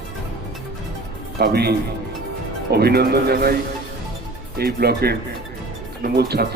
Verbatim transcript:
আমি অভিনন্দন জানাই এই ব্লকের তৃণমূল ছাত্র